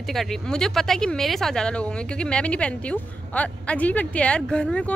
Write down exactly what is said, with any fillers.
कर रही। मुझे पता है कि मेरे साथ ज़्यादा लोग होंगे क्योंकि मैं भी नहीं पहनती हूँ और अजीब लगती है यार घर में।